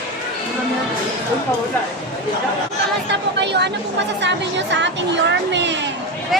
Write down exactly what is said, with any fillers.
Kamusta po kayo? Ano po masasabi niyo sa ating Yorme?